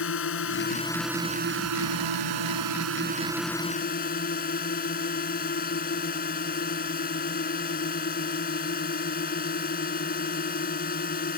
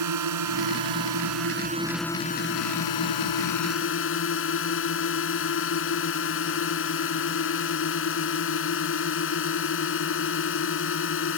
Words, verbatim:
(no speech)